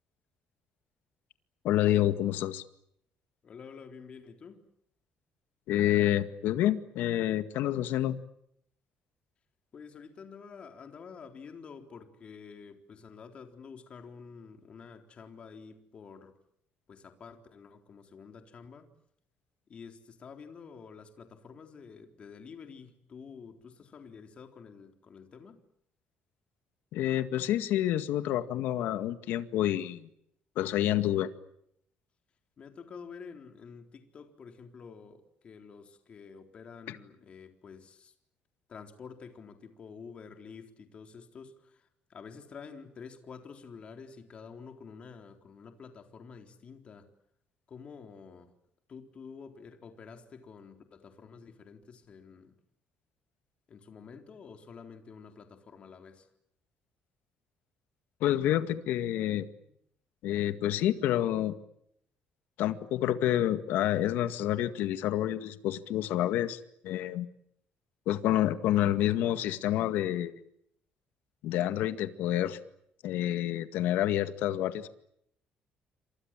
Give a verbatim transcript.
Hola Diego, ¿cómo estás? Hola, hola, bien, bien. ¿Y tú? Eh, pues bien, eh, ¿qué andas haciendo? Pues ahorita andaba, andaba viendo porque pues andaba tratando de buscar un, una chamba ahí por, pues aparte, ¿no? Como segunda chamba. Y este, estaba viendo las plataformas de, de delivery. ¿Tú, tú estás familiarizado con el, con el tema? Eh, pues sí, sí, estuve trabajando a un tiempo y pues ahí anduve. Me ha tocado ver en, en TikTok, por ejemplo, que los que operan, eh, pues, transporte como tipo Uber, Lyft y todos estos, a veces traen tres, cuatro celulares y cada uno con una, con una plataforma distinta. ¿Cómo tú, tú oper- operaste con plataformas diferentes en, en su momento o solamente una plataforma a la vez? Pues fíjate que, eh, pues sí, pero tampoco creo que ah, es necesario utilizar varios dispositivos a la vez. Eh, pues con, con el mismo sistema de, de Android de poder eh, tener abiertas varias.